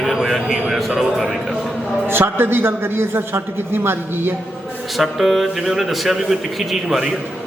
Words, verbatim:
ਕਿਵੇਂ ਹੋਇਆ ਕੀ ਹੋਇਆ ਸਾਰਾ ਉਹ ਕਾਰਵਾਈ ਕਰਦੇ। ਸੱਟ ਦੀ ਗੱਲ ਕਰੀਏ ਸਰ, ਸੱਟ ਕਿੰਨੀ ਮਾਰੀ ਗਈ ਹੈ? ਸੱਟ ਜਿਵੇਂ ਉਹਨੇ ਦੱਸਿਆ ਵੀ ਕੋਈ ਤਿੱਖੀ ਚੀਜ਼ ਮਾਰੀ ਹੈ।